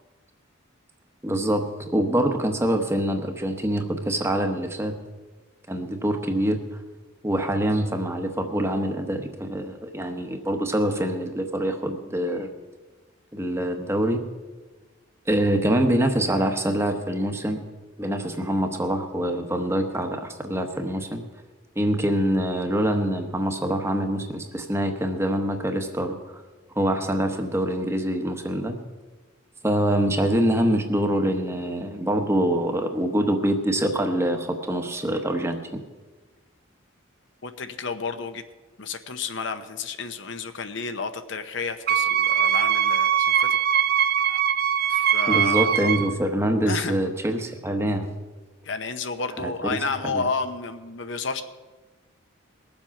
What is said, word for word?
بالظبط، وبرضه كان سبب في إن الأرجنتين ياخد كأس العالم اللي فات، كان ليه دور كبير. وحاليا فمع ليفربول عامل أداء ك- يعني برضه سبب في إن الليفر ياخد آه، الدوري. آه، كمان بينافس على أحسن لاعب في الموسم، بينافس محمد صلاح وفان دايك على أحسن لاعب في الموسم. يمكن آه، لولا إن محمد صلاح عامل موسم استثنائي كان زمان ماكاليستر هو أحسن لاعب في الدوري الإنجليزي الموسم ده. فمش عايزين نهمش دوره لأن برضه وجوده بيدي ثقة لخط نص الأرجنتين. وانت جيت لو برضه جيت مسكت نص الملعب، ما تنساش انزو انزو كان ليه لقطة تاريخية في كأس العالم السنة اللي فاتت. بالظبط، ف إنزو فرنانديز آه، تشيلسي حاليا. يعني انزو برضه اي تشيلسي نعم هو حاليا. اه م- ما بيظهرش